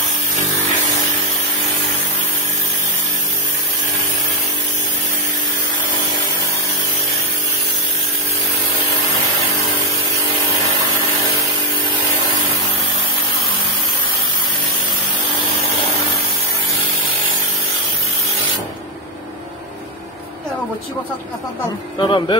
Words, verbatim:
Mochila satu asal tahu. Tahu deh.